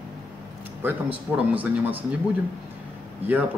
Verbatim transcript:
Поэтому спором мы заниматься не будем. Я